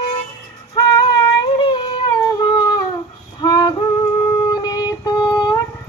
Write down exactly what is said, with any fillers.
(no speech)